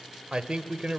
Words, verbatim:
I think we can